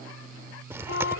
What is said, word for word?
(no speech)